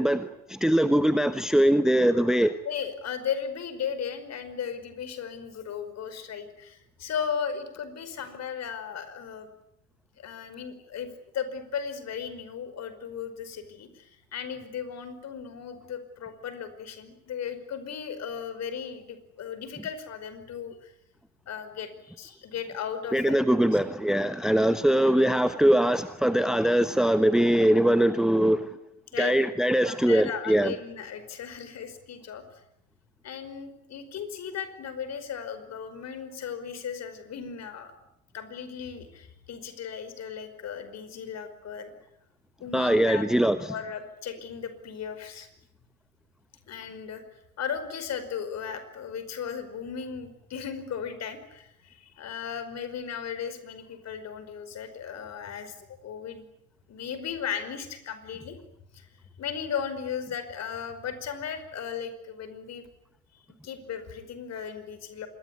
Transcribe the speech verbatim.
but still the Google Maps is showing the the way. Hey, uh, there will be dead end and uh, it will be showing grow, go straight. So it could be somewhere. Uh, uh, I mean, if the people is very new or to the city, and if they want to know the proper location, they, it could be uh, very dif- uh, difficult for them to uh, get get out of Get in the that Google place. Maps, yeah, and also we have to ask for the others or maybe anyone to Yeah, guide guide us to somewhere it. uh, Yeah, again it's a risky job, and you can see that nowadays uh, government services has been uh, completely digitalized, uh, like uh, DigiLocker. Ah, Uma yeah, app Digilogs. for uh, checking the P Fs, and uh, Arogya Satu app, which was booming during COVID time. Uh, maybe nowadays many people don't use it uh, as COVID maybe vanished completely. Many don't use that, uh, but somewhere uh, like when we keep everything uh, in digital